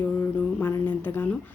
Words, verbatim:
దేవుడు మనల్ని ఎంతగానో